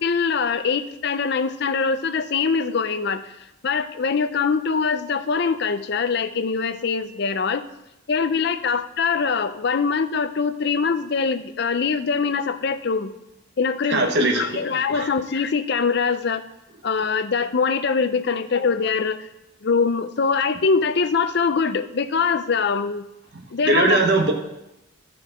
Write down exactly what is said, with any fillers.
till uh, eighth standard, ninth standard also the same is going on. But when you come towards the foreign culture, like in U S A's, they're all, they'll be like after uh, one month or two, three months, they'll uh, leave them in a separate room, in a crib. Absolutely. They have uh, some C C cameras, uh, uh, that monitor will be connected to their room. So I think that is not so good because um, they, they don't have the